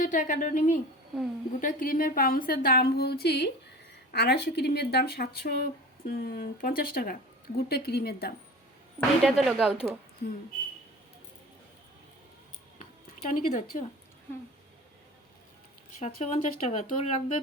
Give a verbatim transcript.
টাকা নিমি গোটা ক্রিমের পাউন্সের দাম হচ্ছে আড়াইশো, ক্রিমের দাম সাতশো পঞ্চাশ টাকা গোটা ক্রিমের দাম। এইটা তো লগাও তো হুম টানি কি ধরছো? হুম সাতশো পঞ্চাশ টাকা। তোর লাগবে